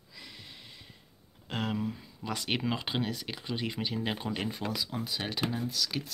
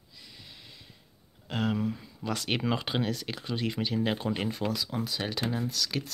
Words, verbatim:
Ähm, was eben noch drin ist, exklusiv mit Hintergrundinfos und seltenen Skizzen.